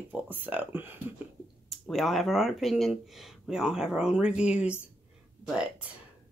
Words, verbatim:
people. So we all have our own opinion. We all have our own reviews. But